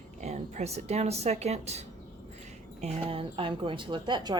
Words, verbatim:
and press it down a second. And I'm going to let that dry